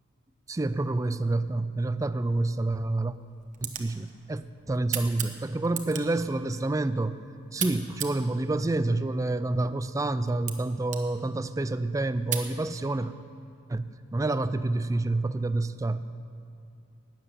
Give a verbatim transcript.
Sì, è proprio questo in realtà. In realtà è proprio questa la, la difficile. È stare in salute. Perché poi per il resto l'addestramento, sì, ci vuole un po' di pazienza, ci vuole tanta costanza, tanto- tanta spesa di tempo, di passione. Eh, non è la parte più difficile il fatto di addestrare.